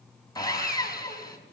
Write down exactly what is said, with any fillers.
(no speech)